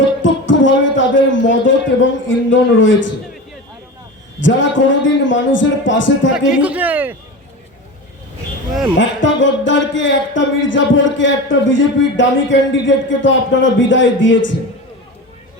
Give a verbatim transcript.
প্রত্যক্ষভাবে তাদের মদত এবং ইন্ধন রয়েছে, যারা কোনোদিন মানুষের পাশে থাকেনি। একটা গদ্দারকে, একটা মির্জাফরকে, একটা বিজেপির ডামি ক্যান্ডিডেটকে তো আপনারা বিদায় দিয়েছেন।